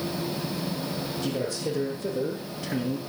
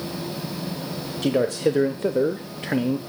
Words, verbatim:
He darts hither and thither, turning